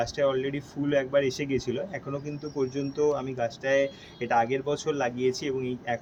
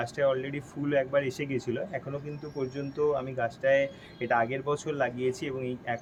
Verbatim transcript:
গাছটায় অলরেডি ফুল একবার এসে গেছিলো, এখনও কিন্তু পর্যন্ত আমি গাছটায় এটা আগের বছর লাগিয়েছি এবং এই